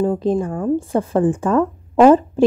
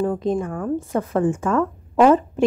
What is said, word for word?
दोनों के नाम सफलता और